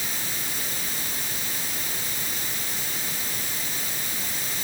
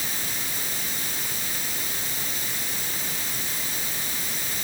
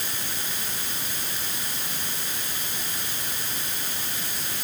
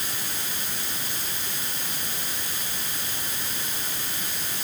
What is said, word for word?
(no speech)